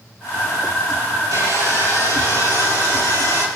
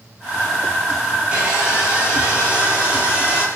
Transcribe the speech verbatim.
(no speech)